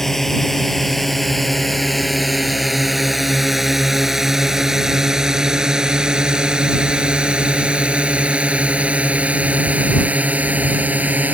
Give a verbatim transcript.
(no speech)